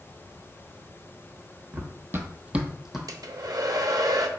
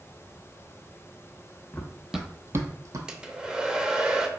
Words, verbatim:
(no speech)